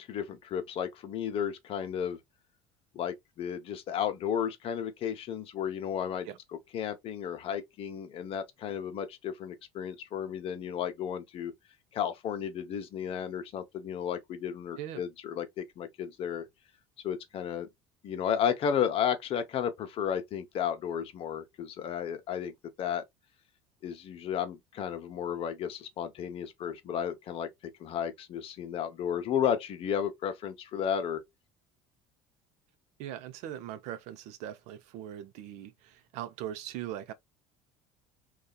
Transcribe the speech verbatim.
two different trips. Like for me, there's kind of like the just the outdoors kind of vacations where, you know, I might Yep. just go camping or hiking, and that's kind of a much different experience for me than, you know, like going to California to Disneyland or something, you know, like we did when we were Yeah. kids, or like taking my kids there. So it's kind of, you know, I, I kind of, I actually, I kind of prefer, I think, the outdoors more because I, I think that that is usually, I'm kind of more of, I guess, a spontaneous person, but I kind of like taking hikes and just seeing the outdoors. What about you? Do you have a preference for that, or? Yeah, I'd say that my preference is definitely for the outdoors too. Like